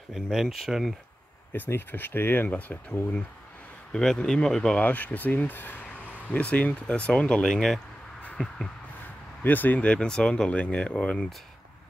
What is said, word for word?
wenn Menschen es nicht verstehen, was wir tun. Wir werden immer überrascht. Wir sind, wir sind Sonderlinge. Wir sind eben Sonderlinge und